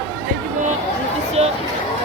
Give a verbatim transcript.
Hadi bu,